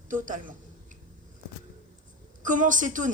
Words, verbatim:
totalement. Comment s'étonner